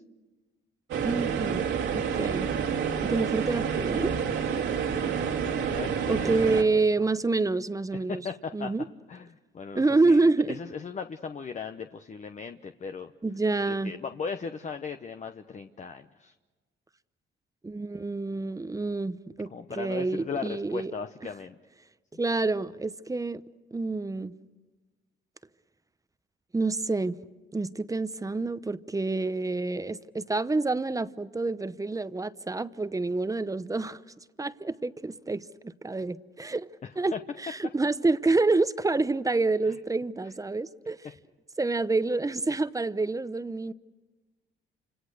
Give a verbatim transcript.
¿Cómo fuerte la ¿O que más o menos, más o menos? Uh-huh. Bueno, esa es, esa es una pista muy grande posiblemente, pero ya. Eh, voy a decirte solamente que tiene más de treinta años. Mm, okay. Como para no decirte la y... respuesta, básicamente. Claro, es que mmm, no sé, estoy pensando porque est estaba pensando en la foto de perfil de WhatsApp porque ninguno de los dos parece que estéis cerca de más cerca de los cuarenta que de los treinta, ¿sabes? Se me hacéis, o sea, parecéis los dos niños.